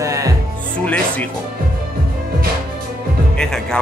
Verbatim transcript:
სულ ეს იყო. ეხლა